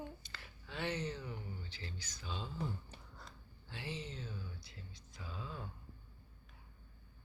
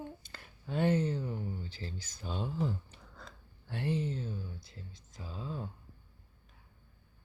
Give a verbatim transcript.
아유 재밌어. 아유 재밌어.